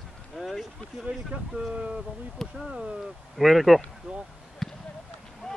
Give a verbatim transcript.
Euh, je peux tirer les cartes euh, vendredi prochain euh, Oui, d'accord. Laurent.